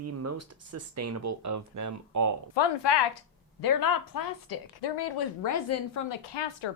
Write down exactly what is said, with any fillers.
the most sustainable of them all. Fun fact, they're not plastic. They're made with resin from the castor